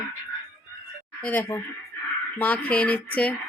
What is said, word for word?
এই দেখো মা খেয়ে নিচ্ছে।